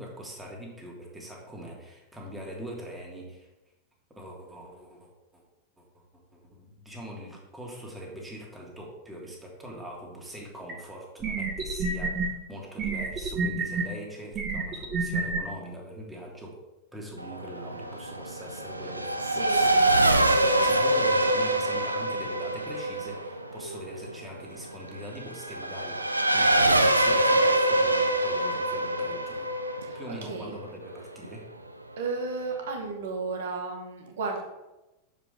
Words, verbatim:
per costare di più perché sa come cambiare due treni. Oh, diciamo che il costo sarebbe circa il doppio rispetto all'autobus e il comfort non è che sia molto diverso, quindi se lei cerca una soluzione economica per il viaggio, presumo che l'autobus possa essere quello che fa Sì, forse sì, sì, più sì. senso. Se vuole, eventualmente se mi dà anche delle date precise, posso vedere se c'è anche disponibilità di posti e magari mettere la pressione sul posto prima che poi lei confermi il traghetto. Più o meno quando Ok. vorrebbe partire? Eh, allora, guarda.